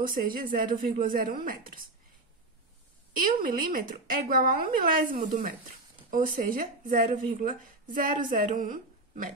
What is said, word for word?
ou seja, zero vírgula zero um metros. E o milímetro é igual a um milésimo do metro, ou seja, zero vírgula zero zero um metros.